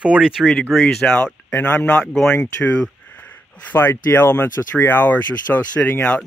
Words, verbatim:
forty-three degrees out, and I'm not going to fight the elements of three hours or so sitting out